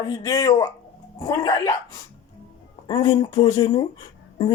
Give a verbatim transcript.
Video, kunyala, ngin pose nu.